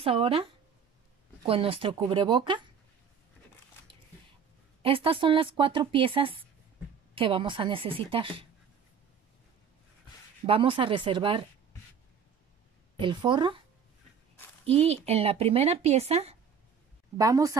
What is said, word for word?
Ahora con nuestro cubreboca. Estas son las cuatro piezas que vamos a necesitar. Vamos a reservar el forro y en la primera pieza vamos a